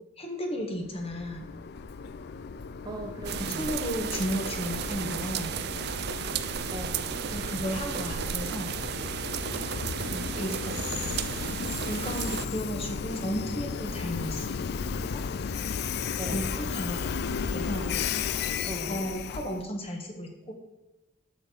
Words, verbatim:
핸드밀드 있잖아. 어, 그래서 손으로 주물러 주는 편인데, 어, 그걸 할 것 같아서, 이렇게 물가운데 그려가지고 전 트랙을 달렸어. 엄청 달았어. 그래서 어, 컵 엄청 잘 쓰고 있고,